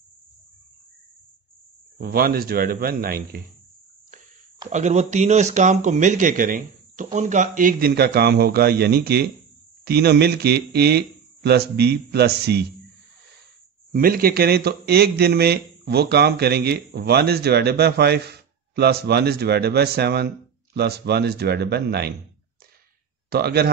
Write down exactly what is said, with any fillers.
One is divided by nine के। तो अगर वो तीनों इस काम को मिलके करें तो उनका एक दिन का काम होगा, यानी कि तीनों मिलके ए प्लस बी प्लस सी मिलके करें तो एक दिन में वो काम करेंगे one is divided by five plus one is divided by seven plus one is divided by nine. तो अगर